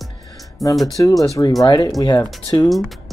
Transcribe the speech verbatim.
Number two, let's rewrite it. We have two